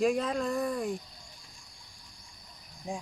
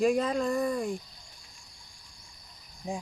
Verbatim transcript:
เยอะแยะเลยเนี่ย